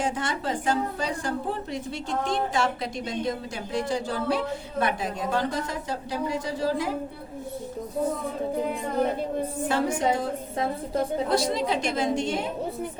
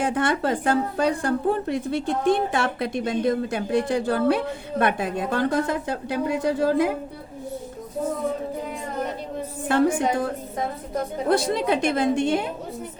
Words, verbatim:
आधार पर सम, पर संपूर्ण पृथ्वी की तीन ताप कटिबंधीय में टेम्परेचर जोन में बांटा गया। कौन कौन सा टेम्परेचर जोन है? समशीतोष्ण, उष्ण कटिबंधीय,